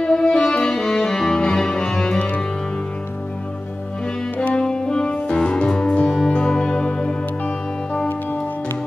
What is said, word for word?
(no speech)